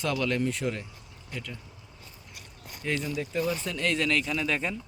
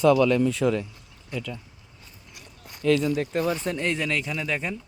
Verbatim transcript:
বলে মিশরে এটা। এই যে দেখতে পাচ্ছেন, এই যে এইখানে দেখেন